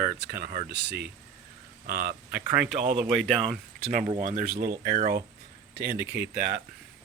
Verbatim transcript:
It's kind of hard to see. Uh, I cranked all the way down to number one. There's a little arrow to indicate that.